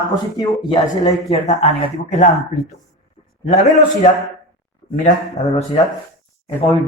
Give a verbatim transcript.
A positivo y hacia la izquierda A negativo, que es la amplitud. La velocidad, mira, la velocidad, el móvil